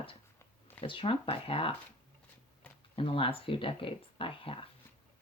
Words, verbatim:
It's shrunk by half in the last few decades, by half.